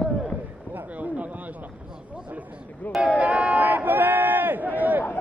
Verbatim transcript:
Okei, olkaa naista.